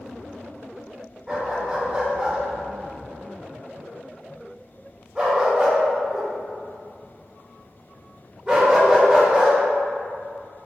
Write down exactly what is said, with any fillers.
(no speech)